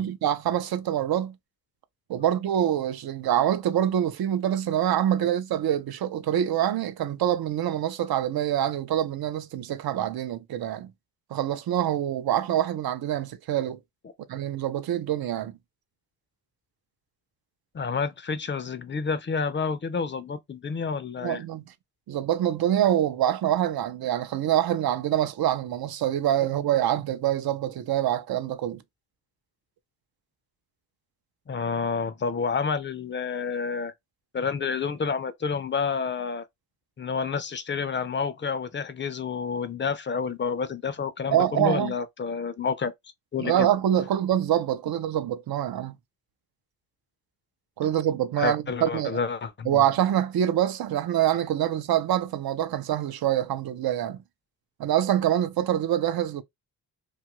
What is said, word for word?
بتاع خمس ست مرات. وبرضه ش- عملت برضه في مدرس ثانوية عامة كده لسه بي- بيشق طريقه يعني، كان طلب مننا منصة تعليمية يعني، وطلب مننا ناس تمسكها بعدين وكده يعني. فخلصناها وبعتنا واحد من عندنا يمسكها له، يعني مظبطين الدنيا يعني. عملت فيتشرز جديدة فيها بقى وكده وظبطت الدنيا ولا ايه؟ آه. ظبطنا الدنيا وبعتنا واحد من عند يعني خلينا واحد من عندنا مسؤول عن المنصة دي بقى، هو يعدل بقى يظبط يتابع الكلام ده كله. آه طب وعمل ال- آه، براند الهدوم دول عملت لهم بقى ان هو الناس تشتري من على الموقع وتحجز والدفع والبوابات الدفع والكلام اه ده اه كله، اه. ولا أنت الموقع لا تقول كده؟ لا، كل كل ده اتظبط، كل ده ظبطناه يا عم. كل ده ظبطناه يعني حلو دخلنا. ده. هو عشان احنا كتير، بس عشان احنا يعني كلنا بنساعد بعض، فالموضوع كان سهل شوية الحمد لله يعني. انا اصلا كمان الفترة دي بجهز